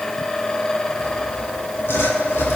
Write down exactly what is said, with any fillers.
(no speech)